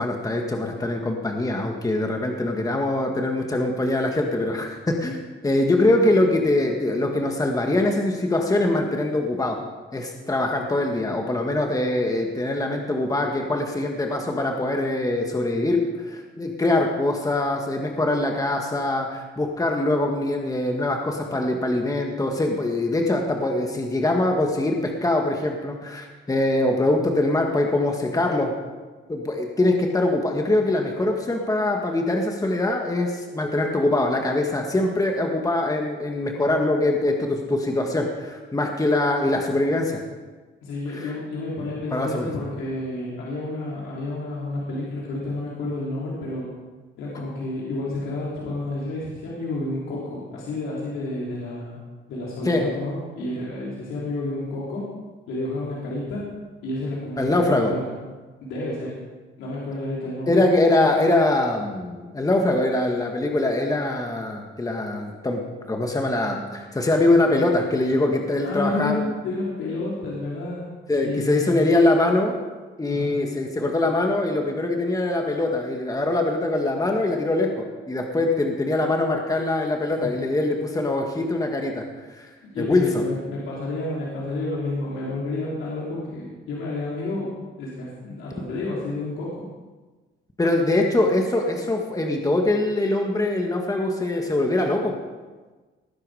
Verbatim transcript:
Bueno, está hecho para estar en compañía, aunque de repente no queramos tener mucha compañía de la gente, pero eh, yo creo que lo que, te, lo que nos salvaría en esa situación es mantenernos ocupados, es trabajar todo el día, o por lo menos de, tener la mente ocupada, que cuál es el siguiente paso para poder eh, sobrevivir, crear cosas, eh, mejorar la casa, buscar luego eh, nuevas cosas para, para alimentos, sí, de hecho hasta pues, si llegamos a conseguir pescado, por ejemplo, eh, o productos del mar, pues cómo secarlo. Tienes que estar ocupado. Yo creo que la mejor opción para, para evitar esa soledad es mantenerte ocupado, la cabeza siempre ocupada en, en mejorar lo que es tu, tu situación, más que la, y la supervivencia. Sí, yo, yo me ponía a pensar eso porque había una, había una, una película que ahorita no me acuerdo del nombre, pero era como que igual se quedaban los problemas de decir, sí, amigo de un coco, así de, así de, de la, de la soledad, sí. ¿No? Y el sí, amigo de un coco le dibujaba una carita y ese era como... El náufrago. Debe ser. No me acuerdo de este Era que era, era el náufrago, era la película, era la, ¿cómo se llama? La, se hacía amigo de una pelota, que le llegó que él ah, trabajaba. De una pelota, es verdad. Que, que se hizo una herida en la mano y se, se cortó la mano y lo primero que tenía era la pelota. Y agarró la pelota con la mano y la tiró lejos. Y después te, tenía la mano marcada en la, en la pelota y le, le puso unos ojitos, una carita. De Wilson. Me, me pasaría, me pasaría lo mismo, me volvería algo que yo me haría amigo, hasta te digo, así de un coco. Pero de hecho eso, eso evitó que el, el hombre, el náufrago, se, se volviera loco.